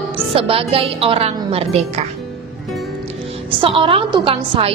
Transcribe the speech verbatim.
sebagai orang merdeka. Seorang tukang sayur